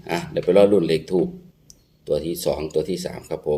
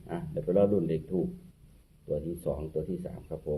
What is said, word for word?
อ่ะเดี๋ยวไปรอรุ่นเลขทูปตัวที่สองตัวที่สามครับผม